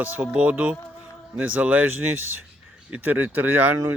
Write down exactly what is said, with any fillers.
свободу, незалежність і територіальну